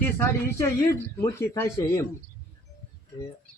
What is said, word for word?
મોટી સાડી છે એ જ મોટી થાય છે એમ